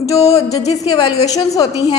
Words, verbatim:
जो जजेस की एवेल्यूएशंस होती हैं